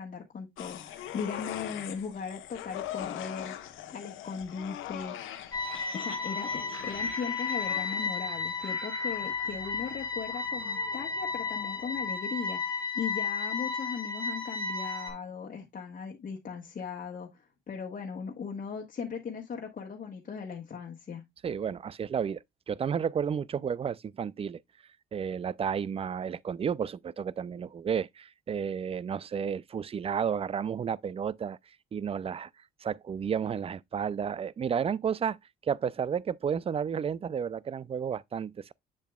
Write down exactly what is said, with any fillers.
andar con todo. Dígame, jugar a tocar y correr, al escondite. O sea, era, eran tiempos de verdad memorables, tiempos que, que uno recuerda con nostalgia, pero también con alegría. Y ya muchos amigos han cambiado, están a- distanciados, pero bueno, uno, uno siempre tiene esos recuerdos bonitos de la infancia. Sí, bueno, así es la vida. Yo también recuerdo muchos juegos así infantiles. Eh, la taima, el escondido, por supuesto que también lo jugué. Eh, no sé, el fusilado, agarramos una pelota y nos la sacudíamos en las espaldas. Eh, mira, eran cosas que a pesar de que pueden sonar violentas, de verdad que eran juegos bastante